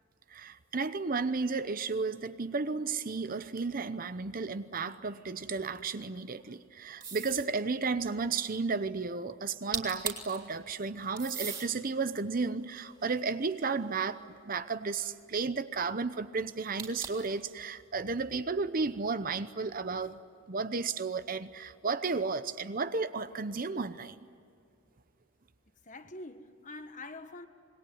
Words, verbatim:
And I think one major issue is that people don't see or feel the environmental impact of digital action immediately. Because if every time someone streamed a video, a small graphic popped up showing how much electricity was consumed, or if every cloud back backup displayed the carbon footprints behind the storage, uh, then the people would be more mindful about what they store and what they watch and what they o- consume online. Exactly. And I often